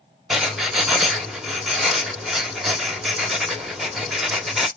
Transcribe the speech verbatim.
(no speech)